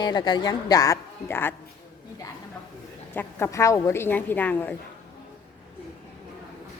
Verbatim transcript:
แล้วก็ยังดาดดาดจักกะเพราบ่ได้ยังพี่นางเลย